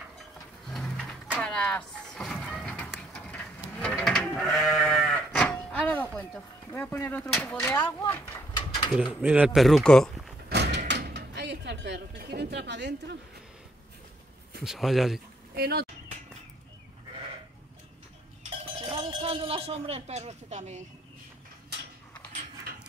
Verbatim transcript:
Caras. Ahora lo cuento. Voy a poner otro cubo de agua. Mira, mira el perruco. Ahí está el perro, que quiere entrar para adentro. Pues vaya allí. El otro. Se va buscando la sombra el perro este también.